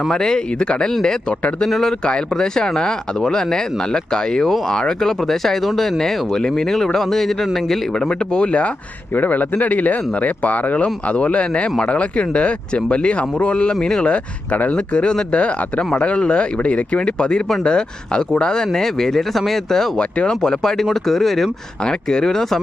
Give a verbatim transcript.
അമ്മമാരെ ഇത് കടലിൻ്റെ തൊട്ടടുത്ത് തന്നെയുള്ള ഒരു കായൽ പ്രദേശമാണ്. അതുപോലെ തന്നെ നല്ല കയവും ആഴമൊക്കെയുള്ള പ്രദേശം ആയതുകൊണ്ട് തന്നെ വലിയ മീനുകൾ ഇവിടെ വന്നു കഴിഞ്ഞിട്ടുണ്ടെങ്കിൽ ഇവിടെ വിട്ട് പോവില്ല. ഇവിടെ വെള്ളത്തിൻ്റെ അടിയിൽ നിറയെ പാറകളും അതുപോലെ തന്നെ മടകളൊക്കെ ഉണ്ട്. ചെമ്പല്ലി, ഹമ്മുറു പോലുള്ള മീനുകൾ കടലിൽ നിന്ന് കയറി വന്നിട്ട് അത്തരം മടകളിൽ ഇവിടെ ഇരയ്ക്ക് വേണ്ടി പതിയിരിപ്പുണ്ട്. അതുകൂടാതെ തന്നെ വേലിയേറ്റ സമയത്ത് വറ്റകളും പൊലപ്പായിട്ട് ഇങ്ങോട്ട് കയറി വരും. അങ്ങനെ കയറി വരുന്ന സമയം